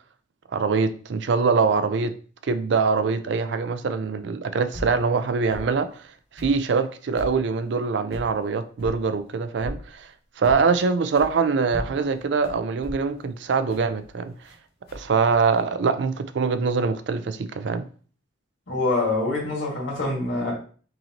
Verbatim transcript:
عربية إن شاء الله، لو عربية كبدة، عربية أي حاجة مثلا من الأكلات السريعة اللي هو حابب يعملها. في شباب كتير أوي اليومين دول اللي عاملين عربيات برجر وكده، فاهم؟ فأنا شايف بصراحة إن حاجة زي كده أو مليون جنيه ممكن تساعده جامد، فاهم؟ فلا، ممكن تكون وجهة نظري مختلفة سيكا، فاهم؟ هو وجهة نظرك عامة